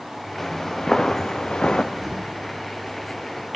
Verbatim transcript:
(no speech)